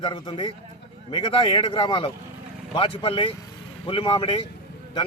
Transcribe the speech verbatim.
జరుగుతుంది. మిగతా ఏడు గ్రామాలు బాచిపల్లి, పుల్లిమామిడి,